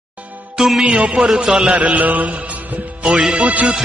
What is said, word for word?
তুমি ওপর তলার লো ওই উঁচু